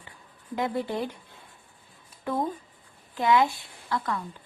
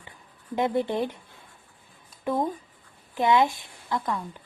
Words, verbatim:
debited to cash account.